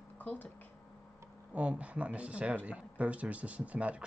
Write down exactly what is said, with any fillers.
cultic. Well, not necessarily. Boaster is just a thematic